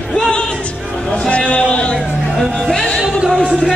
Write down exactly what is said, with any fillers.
Want zij al een vers op het hoogste